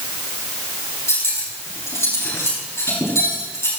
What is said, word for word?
(no speech)